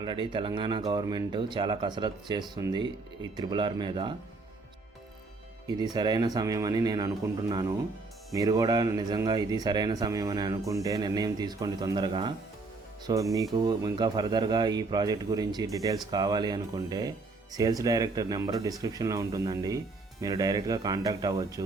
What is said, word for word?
Already Telangana government చాలా కసరత్తు చేస్తుంది ఈ త్రిబుల్ ఆర్ మీద. ఇది సరైన సమయం అని నేను అనుకుంటున్నాను. మీరు కూడా నిజంగా ఇది సరైన సమయం అని అనుకుంటే నిర్ణయం తీసుకోండి తొందరగా. సో మీకు ఇంకా ఫర్దర్గా ఈ ప్రాజెక్ట్ గురించి డీటెయిల్స్ కావాలి అనుకుంటే సేల్స్ డైరెక్టర్ నెంబరు డిస్క్రిప్షన్లో ఉంటుందండి, మీరు డైరెక్ట్గా కాంటాక్ట్ అవ్వచ్చు.